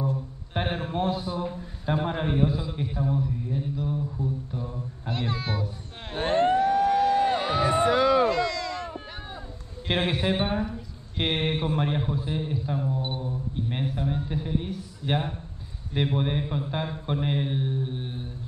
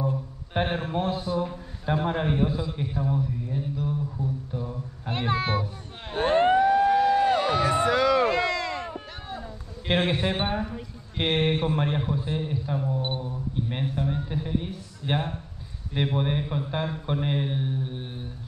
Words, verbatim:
tan hermoso, tan maravilloso que estamos viviendo junto a mi esposa. Quiero que sepan que con María José estamos inmensamente felices ya de poder contar con el